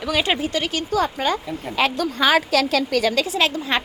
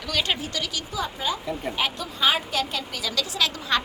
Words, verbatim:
এবং এটার ভিতরে কিন্তু আপনারা একদম হার্ড ক্যান ক্যান পেয়ে যাবেন। দেখেছেন একদম হার্ড